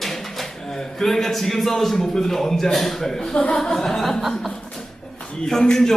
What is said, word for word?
그러니까 지금 써놓으신 목표들은 언제 하실 거예요? 평균적으로